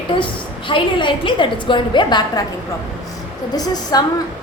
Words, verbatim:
it is highly likely that it's going to be a backtracking problem. So this is some